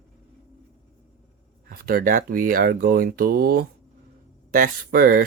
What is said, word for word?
After that, we are going to test first